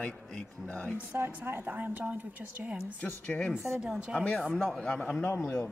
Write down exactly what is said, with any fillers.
Ignite. I'm so excited that I am joined with just James. Just James. Instead of Dylan James. I mean, I'm not. I'm, I'm normally over